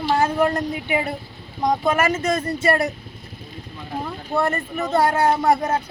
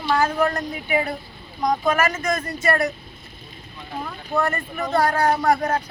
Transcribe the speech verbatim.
మాదిగోళ్ళని తిట్టాడు, మా కులాన్ని దూషించాడు. పోలీసుల ద్వారా మాకు రక్షణ